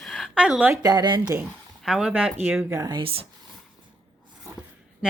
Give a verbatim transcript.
I like that ending. How about you guys?